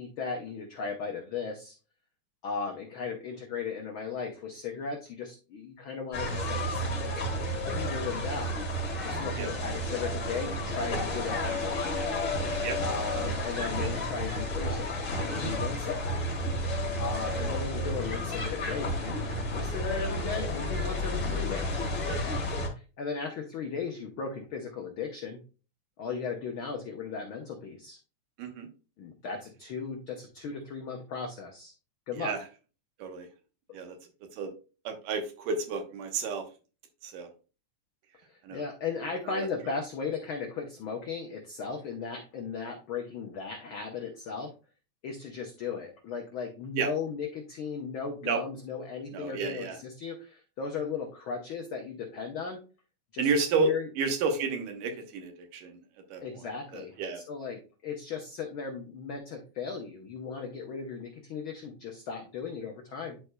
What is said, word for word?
eat that, you need to try a bite of this, um, and kind of integrate it into my life. With cigarettes, you just you kinda wanna just, like, simmer them down. You smoke, you know, a pack of cigarettes a day, you try and do that weekly, Yep. um, and then maybe try and decrease it, maybe once a month. Uh, and then when you do a re-cig a day, maybe a cigarette every day, maybe once every three days. And then after three days, you've broken physical addiction. All you gotta do now is get rid of that mental piece. Mhm. Mm, that's a two that's a two to three month process. Good luck. Yeah, totally. Yeah, that's that's a I've I've quit smoking myself, so I know Yeah, and I I know find the that's pretty best way to kinda quit smoking itself in that in that breaking that habit itself is to just do it. Like like, Yeah. no nicotine, no Nope. gums, no anything No, are yeah, gonna yeah. assist you. Those are little crutches that you depend on. And you're Just sitting still there you're still feeding the nicotine addiction at that point. That Exactly. yeah. So, like, it's just sitting there meant to fail you. You wanna get rid of your nicotine addiction, just stop doing it over time.